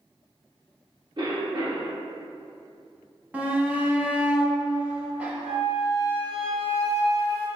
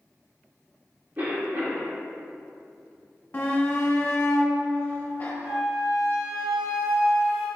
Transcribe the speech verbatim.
(no speech)